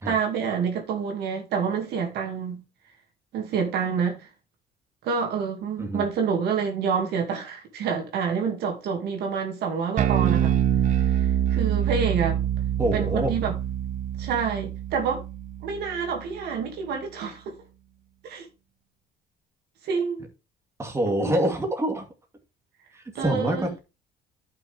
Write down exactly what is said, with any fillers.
ตามไปอ่านในการ์ตูนไงแต่ว่ามันเสียตังค์มันเสียตังค์นะก็เอออือฮึมันสนุกก็เลยยอมเสียตังค์อยากอ่านให้มันจบจบมีประมาณสองร้อยกว่าตอนนะคะคือพระเอกอะโอ้เป็นโฮคนที่แบบใช่แต่ว่าไม่นานหรอกพี่อ่านไม่กี่วันก็จบจริงโอ้โฮ เอ สองร้อยกว่าอ